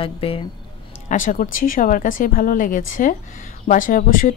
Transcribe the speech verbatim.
লাগবে। আশা করছি সবার কাছে ভালো লেগেছে। বাসায় অবশ্যই